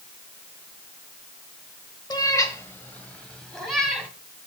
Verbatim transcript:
(no speech)